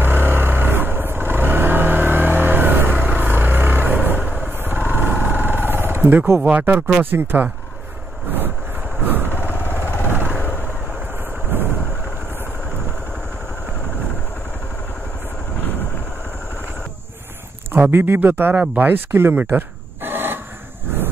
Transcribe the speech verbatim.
देखो water crossing था। अभी भी बता रहा है बाईस किलोमीटर।